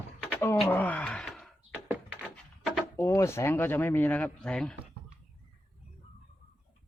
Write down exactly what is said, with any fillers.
โอ้โอ้แสงก็จะไม่มีแล้วครับแสง